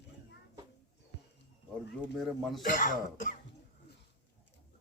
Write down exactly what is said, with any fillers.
और जो मेरा मनसा था